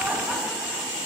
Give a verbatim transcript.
(no speech)